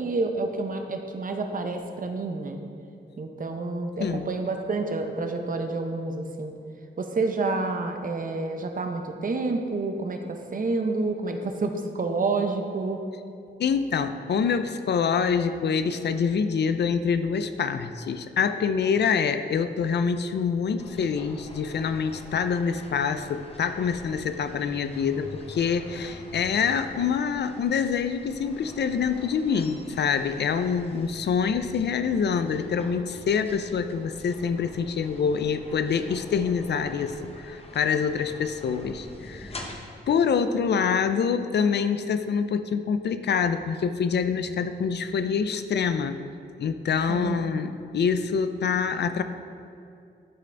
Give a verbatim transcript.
é o que, eu, é que mais aparece para mim, né? Então, eu Sim. acompanho bastante a trajetória de alguns, assim. Você já é, já está há muito tempo? Como é que está sendo? Como é que está seu psicológico? Então, o meu psicológico, ele está dividido entre duas partes. A primeira é, eu estou realmente muito feliz de finalmente estar dando espaço, estar começando essa etapa na minha vida, porque é uma, um desejo que sempre esteve dentro de mim, sabe? É um, um sonho se realizando, literalmente ser a pessoa que você sempre se enxergou e poder externizar isso para as outras pessoas. Por outro lado, também está sendo um pouquinho complicado, porque eu fui diagnosticada com disforia extrema. Então, isso está